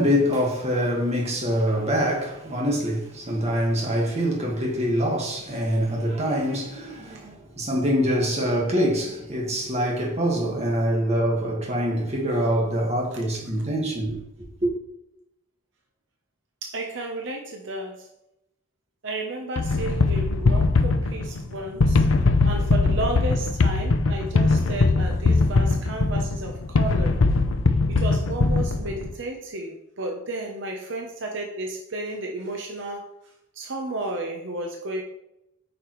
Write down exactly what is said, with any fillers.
Bit of a mixed uh, bag, honestly. Sometimes I feel completely lost, and other times something just uh, clicks. It's like a puzzle, and I love uh, trying to figure out the artist's intention. I can relate to that. I remember seeing a Morocco piece once, and for the longest time, I just stared at these vast canvases of color. It was almost meditative, but then my friend started explaining the emotional turmoil he was going